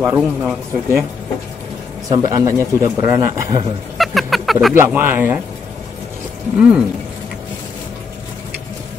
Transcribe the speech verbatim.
warung maksudnya sampai anaknya sudah beranak. Berarti lama ya. Hmm.